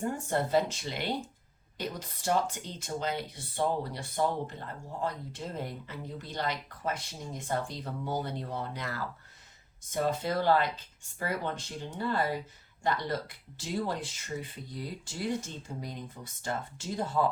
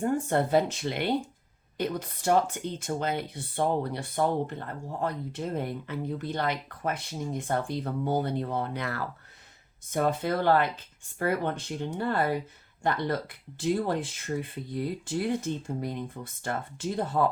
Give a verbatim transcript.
So eventually it would start to eat away at your soul, and your soul will be like, what are you doing? And you'll be like questioning yourself even more than you are now. So I feel like Spirit wants you to know that, look, do what is true for you, do the deep and meaningful stuff, do the heart